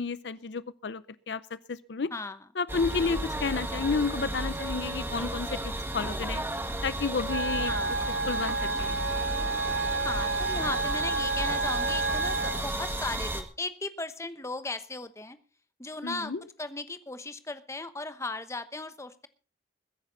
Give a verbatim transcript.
ये सारी चीज़ों को फ़ॉलो करके आप सक्सेसफुल हुईं। हाँ। तो आप उनके लिए कुछ कहना चाहेंगे, उनको बताना चाहेंगे कि कौन-कौन से टिप्स फ़ॉलो करें ताकि वो भी हाँ। सक्सेसफुल बन सकें? हाँ, तो यहाँ पे मैं ना ये कहना चाहूँगी एक तो ना स बहुत सारे लोग अस्सी परसेंट लोग ऐसे होते हैं, जो ना हुँ। कुछ करने की कोशिश करते हैं और हार जाते हैं और सोचते हैं